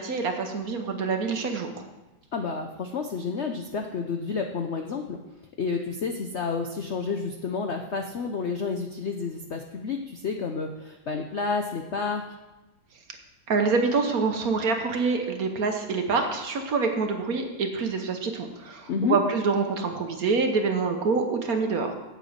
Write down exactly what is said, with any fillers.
et la façon de vivre de la ville chaque jour. Ah bah franchement c'est génial, j'espère que d'autres villes elles prendront exemple. Et euh, tu sais si ça a aussi changé justement la façon dont les gens ils utilisent des espaces publics, tu sais comme euh, bah, les places, les parcs. Euh, les habitants se sont réappropriés les places et les parcs, surtout avec moins de bruit et plus d'espaces piétons. On voit Mhm. plus de rencontres improvisées, d'événements locaux ou de familles dehors.